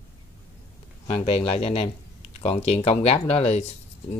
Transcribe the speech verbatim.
hoàn tiền lại cho anh em. Còn chuyện công gáp đó là